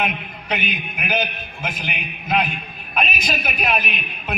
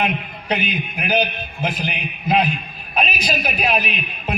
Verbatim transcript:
कधी रडत बसले नाही. अनेक संकटे आली पण